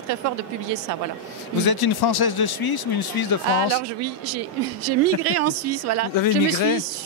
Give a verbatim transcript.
Très fort de publier ça, voilà. Vous êtes une Française de Suisse ou une Suisse de France? Alors oui, j'ai migré en Suisse, voilà. Vous avez je migré? me suis